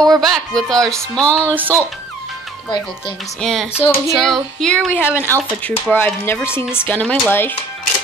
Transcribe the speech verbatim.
We're back with our small assault rifle things. Yeah. So here, so here we have an Alpha Trooper. I've never seen this gun in my life.